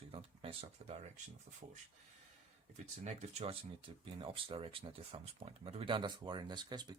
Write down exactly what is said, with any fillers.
so you don't mess up the direction of the force. If it's a negative charge, you need to be in the opposite direction at your thumb's point. But we don't have to worry in this case because